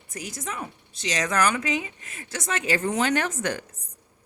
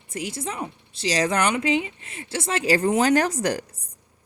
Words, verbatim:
to each his own. She has her own opinion, just like everyone else does.